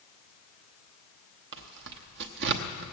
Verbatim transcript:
(no speech)